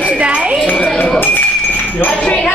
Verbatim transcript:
Today, I treat